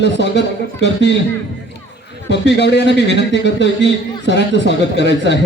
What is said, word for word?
स्वागत करतील पप्पी गावडे यांना मी विनंती करतोय की सरांचं स्वागत करायचं आहे।